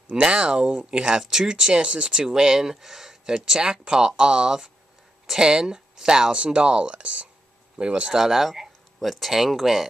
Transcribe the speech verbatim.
Now you have two chances to win the jackpot of ten thousand dollars. We will start out with ten grand.